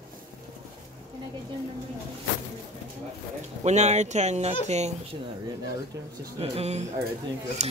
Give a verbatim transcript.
Can I get your number? When I return nothing. Should not return? Alright, thank you.